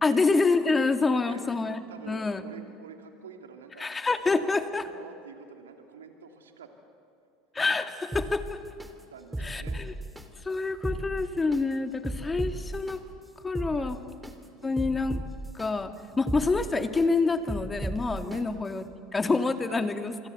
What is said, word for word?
あ、でででで、うん、そうよそうよ。うん。俺俺かっこいいからなんか「かっこいいだろ？」っていうことでなんかコメント欲しかったんですね。そういうことですよね。だから最初の頃はほんとになんか、まま、その人はイケメンだったので、まあ、目の保養かと思ってたんだけどさ